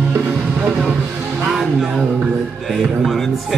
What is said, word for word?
I know what they don't want to say.